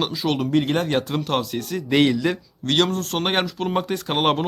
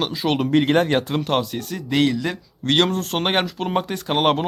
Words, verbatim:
anlatmış olduğum bilgiler yatırım tavsiyesi değildir. Videomuzun sonuna gelmiş bulunmaktayız. Kanala abone